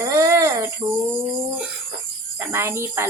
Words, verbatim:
เออถูกสบายดีปะ